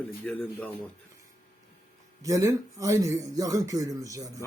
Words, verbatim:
Gelin damat. Gelin aynı yakın köylümüz yani.